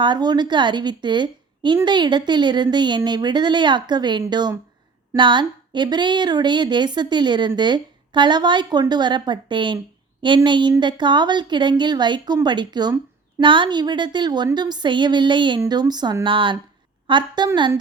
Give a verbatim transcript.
பார்வோனுக்கு அறிவித்து, இந்த இடத்திலிருந்து என்னை விடுதலையாக்க வேண்டும். நான் எபிரேயருடைய தேசத்திலிருந்து களவாய் கொண்டு வரப்பட்டேன். என்னை இந்த காவல் கிடங்கில் வைக்கும்படிக்கும் நான் இவ்விடத்தில் ஒன்றும் செய்யவில்லை என்றும் சொன்னான். அர்த்தம் நன்று